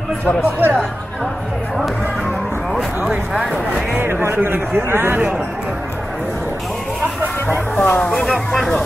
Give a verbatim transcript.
Papa.